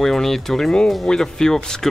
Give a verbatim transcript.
We will need to remove with a few obscure